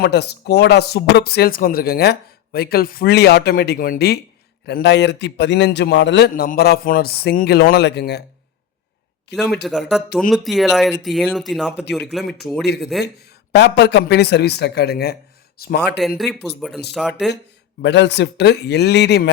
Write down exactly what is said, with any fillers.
மட்டும் Skoda super சேல்ஸ்க்கு வந்திருக்குங்க. Vehicle fully automatic வண்டி, ரெண்டாயிரத்தி பதினஞ்சு model, number of owner single owner இருக்குங்க. கிலோமீட்டர் கரெக்டாக தொண்ணூற்றி ஏழாயிரத்தி எழுநூற்றி நாற்பத்தி ஒரு கிலோமீட்டர் ஓடி இருக்குது. Paper company service ரெக்கார்டுங்க. Smart entry, push button start, pedal shifter, LED